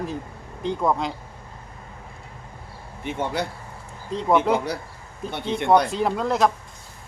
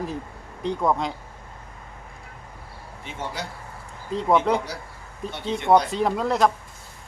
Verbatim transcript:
ที่ตีกรอบให้ตีกรอบเลยตีกรอบเลยตีกรอบสีน้ำเงินเลยครับ